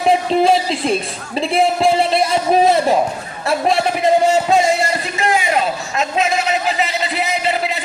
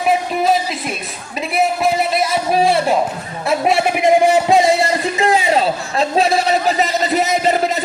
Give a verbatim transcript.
twenty-six, binigay ang bola kay Aguado. Aguado pinababa ang bola, ilan si Claro. Aguado nakalagpas sa akin na si Ever.